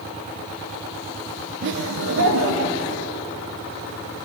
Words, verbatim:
(no speech)